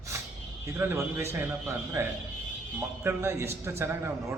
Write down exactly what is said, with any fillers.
ಇದರಲ್ಲಿ ಒಂದು ವಿಷಯ ಏನಪ್ಪ ಅಂದರೆ, ಮಕ್ಕಳನ್ನ ಎಷ್ಟು ಚೆನ್ನಾಗಿ ನಾವು ನೋಡ್ತೀವಿ